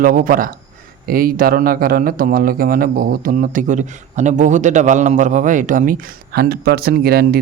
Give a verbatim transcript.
ল'ব পাৰা এই ধাৰণাৰ কাৰণে তোমালোকে মানে বহুত উন্নতি কৰি মানে বহুত এটা ভাল নম্বৰ পাবা এইটো আমি হাণ্ড্ৰেড পাৰ্চেণ্ট গ্যাৰান্টি